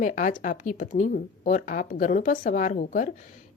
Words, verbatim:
मैं आज आपकी पत्नी हूँ और आप गरुड़ पर सवार होकर